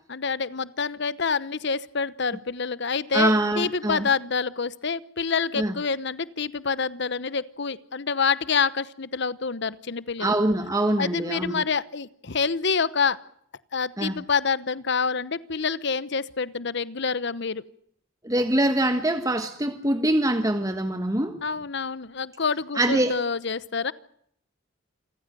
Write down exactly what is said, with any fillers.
అంటే అదే మొత్తానికైతే అన్నీ చేసి పెడతారు పిల్లలకి. అయితే ఆ! తీపి ఆ! పదార్థాలకొస్తే ఆ! పిల్లలకెక్కువేందంటే తీపి పదార్థాలనేది ఎక్కువ అంటే వాటికే ఆకర్షితులవుతూ ఉంటారు చిన్న పిల్లలు. అవును. అయితే అవునండి. మీరు అవును. మరి ఈ హెల్తీ ఒక ఆహ్, ఆ! తీపి పదార్థం కావాలంటే పిల్లలకి ఏం చేసి పెడుతుంటారు రెగ్యులర్‌గా మీరు? రెగ్యులర్‌గా అంటే ఫస్ట్ పుడ్డింగ్ అంటాం గదా! మనము. అవునవును. ఆహ్, అది కోడిగుడ్డులతో చేస్తారా?